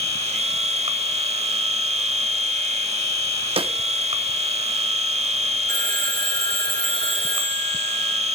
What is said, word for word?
(no speech)